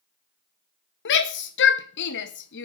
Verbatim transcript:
Mister Penis, you